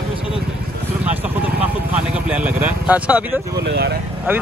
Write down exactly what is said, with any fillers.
नाश्ता खुद अपना खुद खाने का प्लान लग रहा है। अच्छा अभी तो वो लगा रहा है अभी